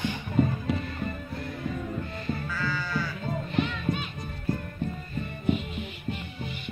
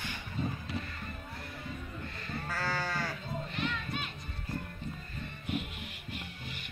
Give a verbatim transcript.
(no speech)